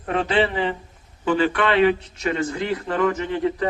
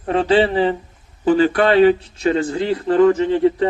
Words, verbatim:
родини уникають через гріх народження дітей.